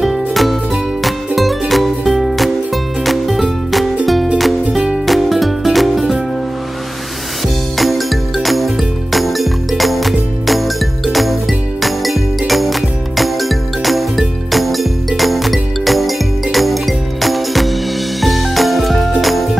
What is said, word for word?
(no speech)